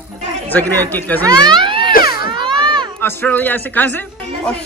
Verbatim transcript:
जकरिया के कजन भाई ऑस्ट्रेलिया से। कहाँ से?